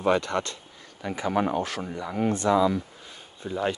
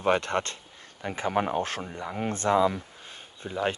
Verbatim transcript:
weit hat, dann kann man auch schon langsam vielleicht